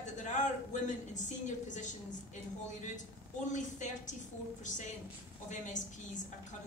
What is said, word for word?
that there are women in senior positions in Holyrood. Only thirty-four percent of M S Ps are currently